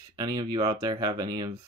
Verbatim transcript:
If any of you out there have any of